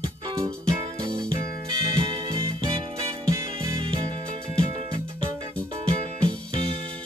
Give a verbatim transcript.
(no speech)